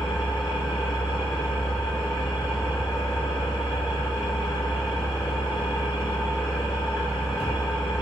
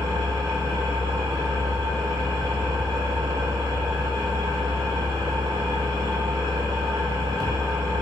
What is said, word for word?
(no speech)